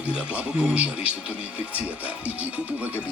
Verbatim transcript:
Ви направо коло жарището на инфекцията и ги купува